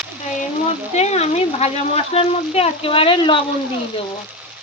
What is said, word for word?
এর মধ্যে আমি ভাজা মশলার মধ্যে একেবারে লবণ দিয়ে দেবো।